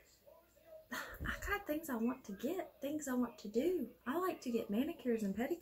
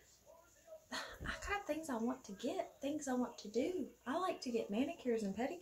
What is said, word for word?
I got things I want to get, things I want to do. I like to get manicures and pedicures.